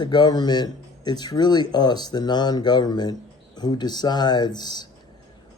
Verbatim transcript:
The government, it's really us, the non-government, who decides